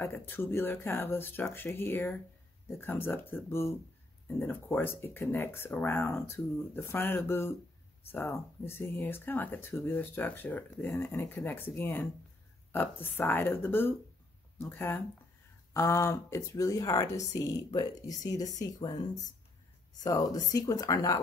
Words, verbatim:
like a tubular kind of a structure here that comes up to the boot. And then of course it connects around to the front of the boot. So you see here, it's kind of like a tubular structure, then and it connects again up the side of the boot. Okay. Um, it's really hard to see, but you see the sequins. So the sequins are not